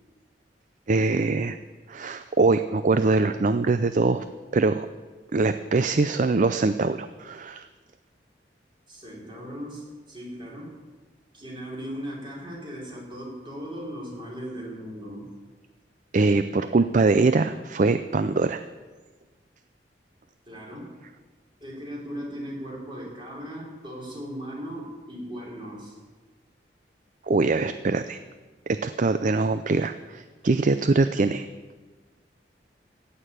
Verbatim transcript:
Eh, Hoy me acuerdo de los nombres de todos, pero la especie son los centauros. Centauros, sí, claro. ¿Quién abrió una caja que desató todos los males del mundo? Eh, por culpa de Hera fue Pandora. Claro. ¿Qué criatura tiene cuerpo de cabra, torso humano y cuernos? Uy, a ver, espérate. Esto está de nuevo complicado. ¿Qué criatura tiene?